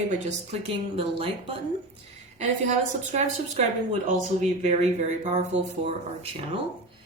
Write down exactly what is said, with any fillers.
by just clicking the like button. And if you haven't subscribed, subscribing would also be very, very powerful for our channel.